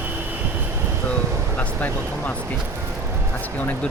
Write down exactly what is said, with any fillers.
তো রাস্তায় প্রথম আজকে আজকে অনেক দূর